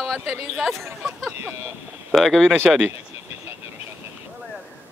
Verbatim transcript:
Am aterizat. Stai că vine Shadi.